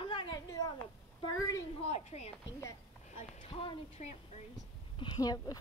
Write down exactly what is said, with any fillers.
I'm not gonna do it on a burning hot tramp and get a ton of tramp burns. Yep.